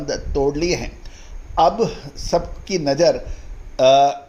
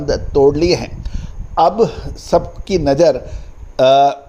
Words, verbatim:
तोड़ लिए हैं। अब सबकी नज़र